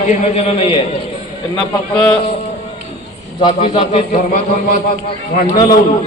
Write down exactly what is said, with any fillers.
घेणं नाहीये, त्यांना फक्त जाती जातीत धर्माधर्मात भांडणं लावून